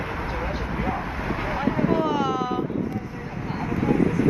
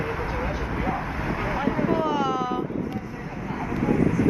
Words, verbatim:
우와.